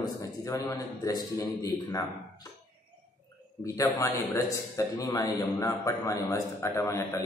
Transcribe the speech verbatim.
चित्रवाणी माने दृष्टि यानी देखना। बीटा माने वृक्ष, तटनी माने यमुना, पट माने मस्त, अटा माने अट्टालिका।